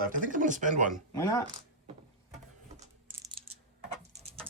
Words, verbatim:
I think I'm going to spend one. Why not?